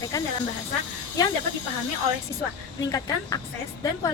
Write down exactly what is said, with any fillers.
dalam bahasa yang dapat dipahami oleh siswa, meningkatkan akses dan kualitas